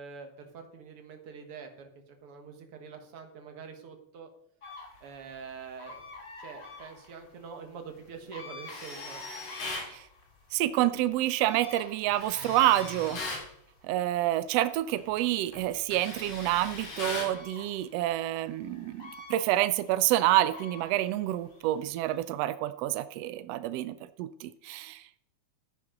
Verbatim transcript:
eh, per farti venire in mente le idee, perché c'è con la musica rilassante magari sotto, eh, cioè pensi anche no in modo più piacevole, insomma. Sì, contribuisce a mettervi a vostro agio. Eh, certo che poi eh, si entri in un ambito di ehm, preferenze personali, quindi magari in un gruppo bisognerebbe trovare qualcosa che vada bene per tutti.